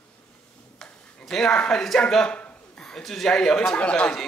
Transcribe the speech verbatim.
你听啊，开始降歌，自己也会唱歌已经。